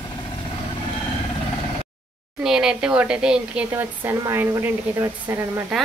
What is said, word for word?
నేనైతే ఒకటైతే ఇంటికైతే వచ్చేసాను, మా ఆయన కూడా ఇంటికైతే వచ్చేసారనమాట.